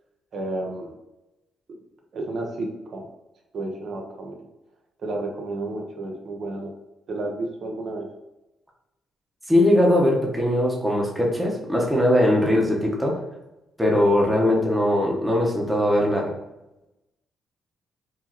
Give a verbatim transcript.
Em, es una sitcom, situational comedy. Te la recomiendo mucho, es muy buena. ¿No? ¿Te la has visto alguna vez? Sí he llegado a ver pequeños como sketches, más que nada en reels de TikTok, pero realmente no, no me he sentado a verla.